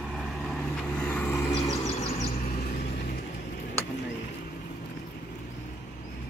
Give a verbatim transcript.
ข้างใน